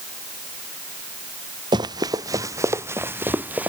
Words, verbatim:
(no speech)